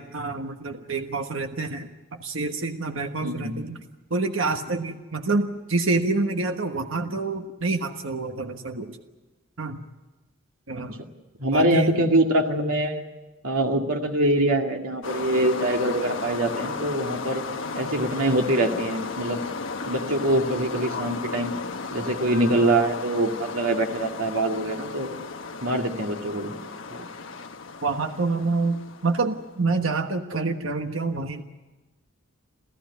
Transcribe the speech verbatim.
इतना मतलब back of रहते हैं, अब शेर से इतना बैक ऑफ रहते थे। बोले कि आज तक मतलब जिस एरिया में मैं गया था वहां तो नहीं हादसा हुआ था वैसा कुछ। हाँ। अच्छा, हमारे यहाँ तो क्योंकि उत्तराखंड में अ, ऊपर का जो एरिया है जहाँ पर ये टाइगर वगैरह पाए जाते हैं, तो वहाँ पर ऐसी घटनाएं होती रहती हैं। मतलब बच्चों को कभी कभी शाम के टाइम जैसे कोई निकल रहा है तो हाथ लगाए बैठे रहता है, बाल वगैरह, तो मार देते हैं बच्चों को भी। वहां तो मैंने मतलब मैं जहाँ तक खाली ट्रैवल किया हूँ वहीं